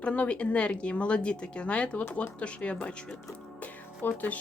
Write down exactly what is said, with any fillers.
про нові енергії, молоді такі, знаєте, от, от те, що я бачу я тут. От